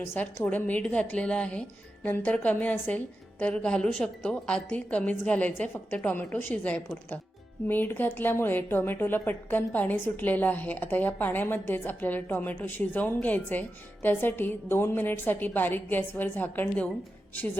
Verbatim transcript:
नुसार थोडं मीठ घातलेलं आहे, नंतर कमी असेल तर घालू शकतो, आधी कमीच घालायचं आहे फक्त टोमॅटो शिजायपुरता। मीठ घातल्यामुळे टोमॅटोला पटकन पाणी सुटलेलं आहे। आता या पाण्यामध्येच आपल्याला टोमॅटो शिजवून घ्यायचं आहे, त्यासाठी दोन मिनिटसाठी बारीक गॅसवर झाकण देऊन शिजव